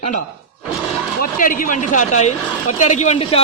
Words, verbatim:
കണ്ടോ, ഒറ്റയടിക്ക് വണ്ടി സ്റ്റാർട്ടായി, ഒറ്റയടിക്ക് വണ്ടി